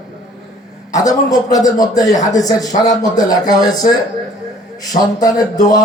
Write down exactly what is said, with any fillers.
আদাবুল মুফরাদের মধ্যে এই হাদিসের শরহের মধ্যে লেখা হয়েছে সন্তানের দোয়া